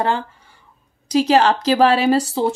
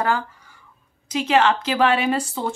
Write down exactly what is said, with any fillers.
ठीक है, आपके बारे में सोच